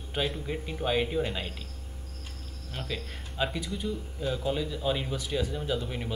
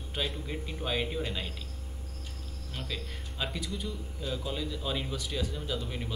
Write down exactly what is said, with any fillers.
try to get into I I T or N I T. ওকে, আর কিছু কিছু college আর university আছে যেমন Yadav university